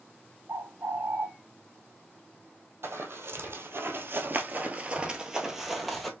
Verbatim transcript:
(no speech)